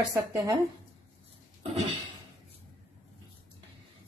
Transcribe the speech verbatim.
कर सकते हैं।